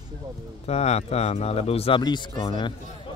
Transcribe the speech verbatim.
Tak, tak, no ale był za blisko, nie?